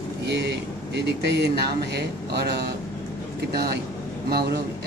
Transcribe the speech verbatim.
ये ये दिखता है, ये नाम है और कितना माउरो